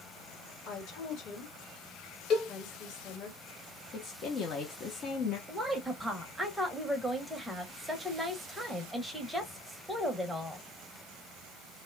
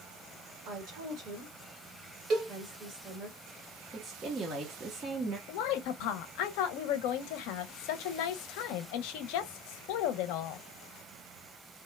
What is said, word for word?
eye challenging. Nicely simmered. It stimulates the same nerve. Why, Papa? I thought we were going to have such a nice time, and she just spoiled it all.